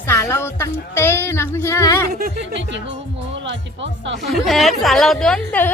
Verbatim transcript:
xả lâu tăng tê nó nha. Chỉ vô mua lo chỉ bớt xong. Xả lâu tuấn tư.